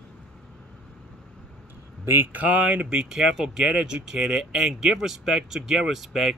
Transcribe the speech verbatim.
Be kind, be careful, get educated, and give respect to get respect.